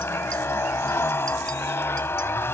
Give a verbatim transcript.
(no speech)